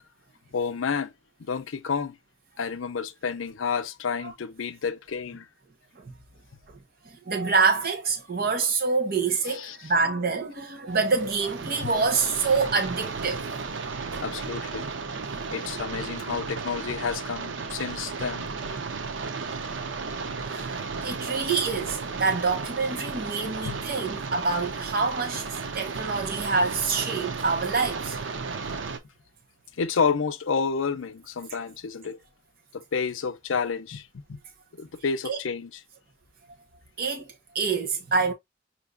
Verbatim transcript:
Oh man, Donkey Kong. I remember spending hours trying to beat that game. The graphics were so basic back then, but the gameplay was so addictive. Absolutely. It's amazing how technology has come since then. It really is. That documentary made me think about how much technology has shaped our lives. It's almost overwhelming sometimes, isn't it? The pace of challenge, the pace of change. It is. I